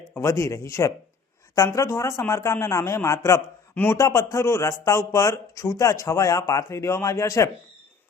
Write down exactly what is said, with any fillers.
વધી રહી છે. તંત્ર દ્વારા સમારકામના નામે માત્ર મોટા પથ્થરો રસ્તા ઉપર છૂટા છવાયા પાથરી દેવામાં આવ્યા છે.